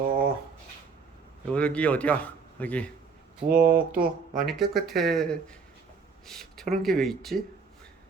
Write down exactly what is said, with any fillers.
어, 여기 어디야? 여기 부엌도 많이 깨끗해. 저런 게 왜 있지?